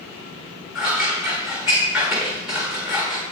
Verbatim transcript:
(no speech)